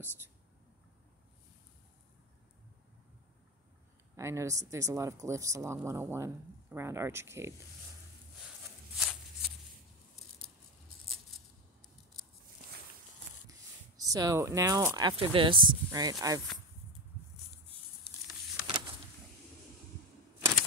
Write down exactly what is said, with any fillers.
I noticed that there's a lot of glyphs along one oh one around Arch Cape. So now after this, right, I've